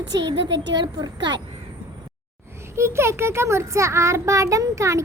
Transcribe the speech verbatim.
ചെയ്ത തെറ്റുകൾ പൊറുക്കാൻ. ഈ കേക്കൊക്കെ മുറിച്ച് ആർഭാടം കാണി